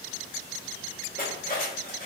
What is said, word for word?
(no speech)